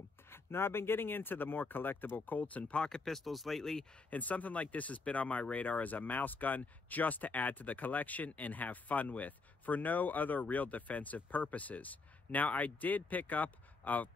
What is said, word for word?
Now, I've been getting into the more collectible Colts and pocket pistols lately, and something like this has been on my radar as a mouse gun just to add to the collection and have fun with, for no other real defensive purposes. Now, I did pick up a